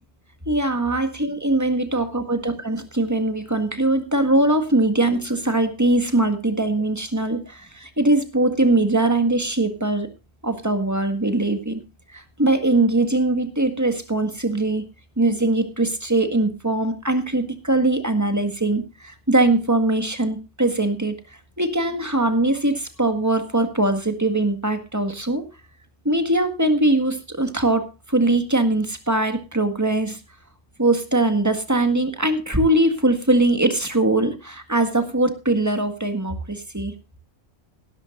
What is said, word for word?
Yeah, I think in when we talk about the con- when we conclude the role of media in society is multidimensional. It is both a mirror and a shaper of the world we live in. By engaging with it responsibly, using it to stay informed and critically analyzing the information presented, we can harness its power for positive impact also. Media, when we used thoughtfully, can inspire progress, foster understanding, and truly fulfilling its role as the fourth pillar of democracy.